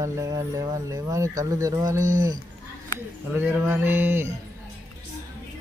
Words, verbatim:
లేవాలి లేవాలి లేవాలి కళ్ళు తెరవాలి కళ్ళు తెరవాలి